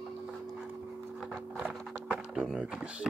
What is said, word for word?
Don't know if you can see